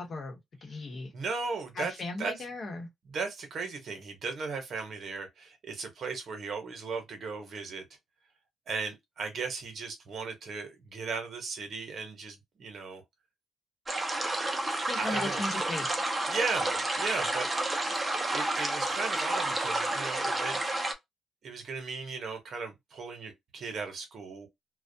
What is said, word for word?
Or did he No, have that's family that's there, or that's the crazy thing, he does not have family there, it's a place where he always loved to go visit, and I guess he just wanted to get out of the city and just, you know Take a I little don't change of pace. Yeah, yeah, but it it was kind of odd because, you know, it meant it was gonna mean, you know, kind of pulling your kid out of school